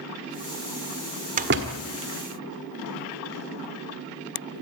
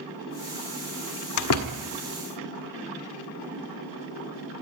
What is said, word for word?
(no speech)